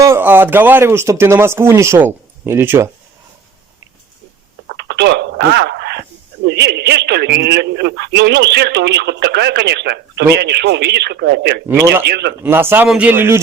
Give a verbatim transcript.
отговаривают, чтобы ты на Москву не шел. Или что? Кто? Ну, а, здесь, здесь что ли? Ну, ну, цель-то у них вот такая, конечно. Чтобы ну, я не шел, видишь, какая цель. Ну, Меня на, держат. На самом деле люди